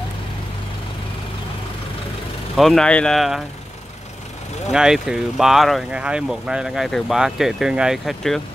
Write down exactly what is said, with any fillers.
Hôm nay là ngày thứ ba rồi, ngày hai mươi mốt này là ngày thứ ba kể từ ngày khai trương.